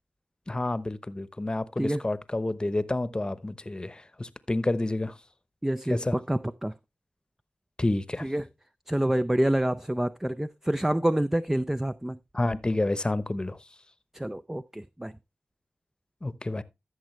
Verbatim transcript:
हाँ बिल्कुल बिल्कुल, मैं आपको ठीक है। डिस्कॉर्ड का वो दे देता हूँ, तो आप मुझे उस पर पिंग कर दीजिएगा। यस यस, कैसा? पक्का पक्का। ठीक है। ठीक है। चलो भाई, बढ़िया लगा आपसे बात करके, फिर शाम को मिलते हैं, खेलते हैं साथ में। हाँ ठीक है भाई, शाम को मिलो। चलो, ओके बाय। Okay bye.